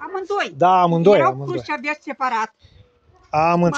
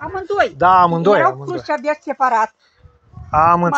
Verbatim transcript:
Amândoi. Da, amândoi. Erau puși abia separat. Am